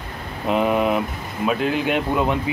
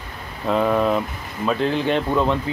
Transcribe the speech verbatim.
material क्या है, पूरा वन पीस